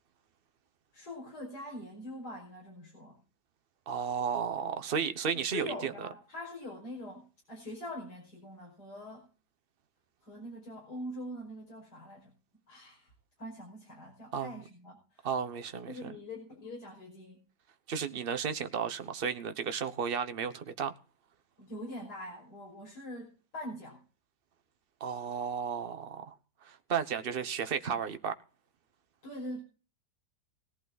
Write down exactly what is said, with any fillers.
授课加研究吧，应该这么说。哦，所以所以你是是有一定的。有的，它是有那种呃学校里面提供的和和那个叫欧洲的那个叫啥来着？唉，突然想不起来了，叫啊爱什么？啊，没事没事，就是一个一个奖学金，就是你能申请到是吗？所以你的这个生活压力没有特别大。有点大呀。我我是半奖，哦，半奖就是学费 cover 一半儿。对对